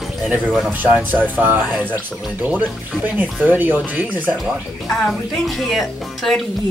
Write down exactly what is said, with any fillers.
And everyone I've shown so far has absolutely adored it. You've been here thirty odd years, is that right? Uh, we've been here thirty years.